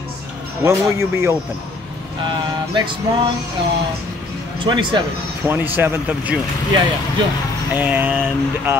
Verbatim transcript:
When will you be open? Uh, next month, uh, twenty-seventh. twenty-seventh of June. Yeah, yeah, June. And. Uh,